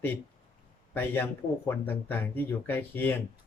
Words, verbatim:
ติดไปยังผู้คนต่างๆที่อยู่ใกล้เคียง